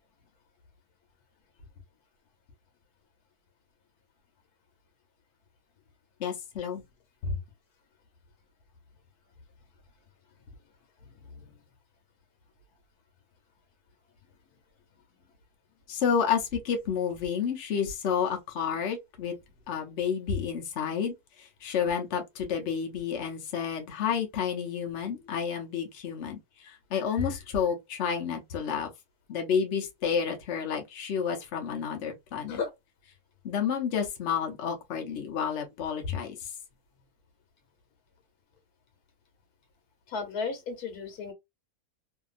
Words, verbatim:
Yes, hello. So as we keep moving, she saw a cart with a baby inside. She went up to the baby and said, "Hi, tiny human. I am big human." I almost choked, trying not to laugh. The baby stared at her like she was from another planet. The mom just smiled awkwardly while I apologized. Toddlers introducing